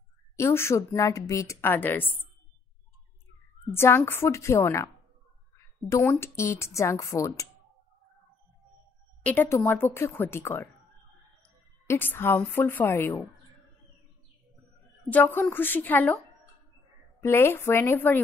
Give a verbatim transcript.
You should not beat others. Junk food খেও না. Don't eat junk food. এটা তোমার পক্ষে ক্ষতিকর. It's harmful for you. যখন খুশি খেলো. Play whenever you